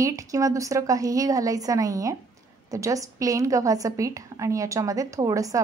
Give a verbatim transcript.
पीठ किंवा दुसरं काहीही घालायचं नाही आहे. तर जस्ट प्लेन गव्हाचं पीठ आणि याच्यामध्ये थोडंसं